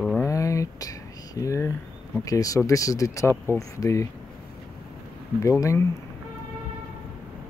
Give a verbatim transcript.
right here. Okay, so this is the top of the building.